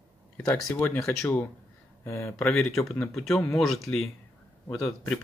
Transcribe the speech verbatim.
Итак, сегодня хочу проверить опытным путем, может ли вот этот препарат